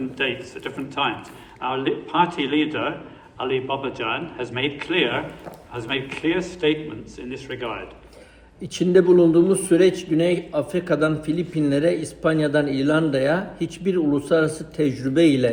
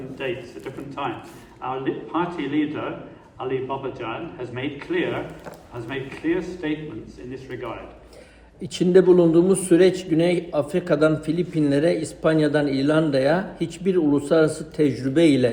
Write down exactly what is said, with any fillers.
dates at different times. Our party leader, Ali Babacan, has made clear, has made clear statements in this regard. İçinde bulunduğumuz süreç Güney Afrika'dan Filipinlere, İspanya'dan İrlanda'ya hiçbir uluslararası tecrübe ile